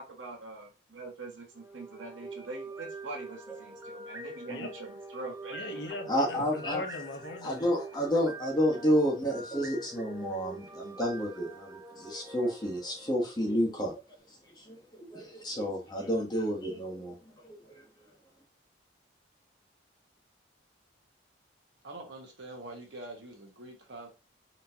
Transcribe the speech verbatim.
about uh, metaphysics and things of that nature, they it's funny listening to too, man. They be getting each other's throat, man. Yeah, yeah. I, I, I, I don't, I don't, I don't deal with metaphysics no more. I'm, I'm done with it. Um, it's filthy. It's filthy lucre. So I don't deal with it no more. I don't understand why you guys use a Greek con